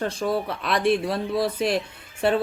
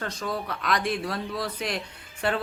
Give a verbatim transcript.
शोक आदि द्वंद्वों से सर्व